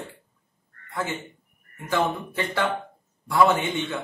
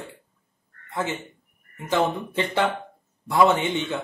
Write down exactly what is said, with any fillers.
ಹಾಗೆ ಇಂಥ ಒಂದು ಕೆಟ್ಟ ಭಾವನೆಯಲ್ಲಿ ಈಗ